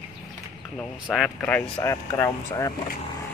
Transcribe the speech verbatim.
nông sát cây sát còng sát